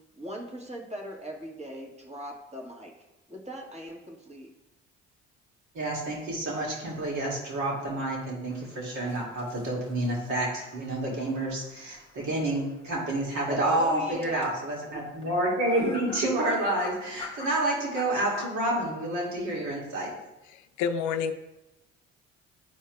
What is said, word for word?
one percent better every day. Drop the mic. With that, I am complete. Yes, thank you so much, Kimberly. Yes, drop the mic, and thank you for sharing about the dopamine effect. You know, the gamers, the gaming companies have it all figured out, so let's add more gaming to our lives. So now I'd like to go out to Robin. We'd love to hear your insights. Good morning.